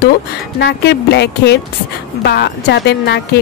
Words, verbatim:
কিন্তু নাকের black heads বা যাদের নাকে